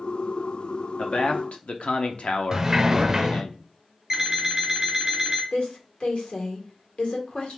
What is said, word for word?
Abaft the conning tower, mark and... This, they say, is a question